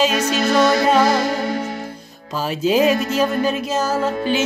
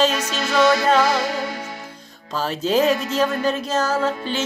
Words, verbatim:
Įsižodžiaus, padėk Dievui mergelą.